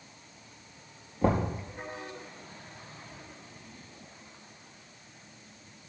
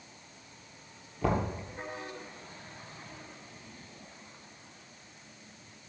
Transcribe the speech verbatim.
(no speech)